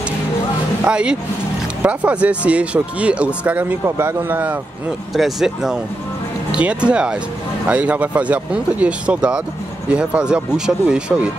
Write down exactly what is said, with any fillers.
Aí, pra fazer esse eixo aqui, os caras me cobraram na no, trezentos, não, quinhentos reais. Aí já vai fazer a ponta de eixo soldado e refazer a bucha do eixo ali.